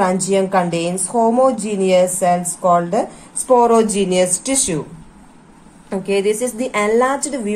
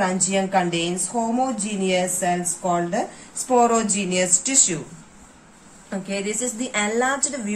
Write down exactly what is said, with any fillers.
Sporangium contains homogeneous cells called sporogenous tissue. Okay, this is the enlarged view